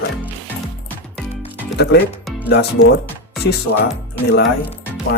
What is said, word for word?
Kita klik dashboard siswa nilai